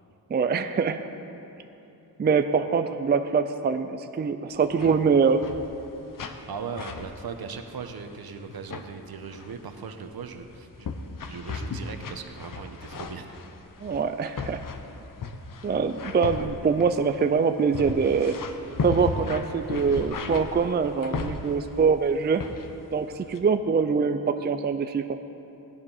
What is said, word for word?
Ouais. Mais par contre, Black Flag, ce sera, le- c'est toujours, ce sera toujours le meilleur. Ah ouais, Black Flag, à chaque fois je- que j'ai l'occasion de- d'y rejouer, parfois je le vois, je, je, je rejoue direct parce que vraiment il était trop bien. Ouais. Ah, ben, pour moi, ça m'a fait vraiment plaisir de savoir qu'on a assez de choix en commun, genre niveau sport et jeu. Donc, si tu veux, on pourra jouer une partie ensemble des FIFA.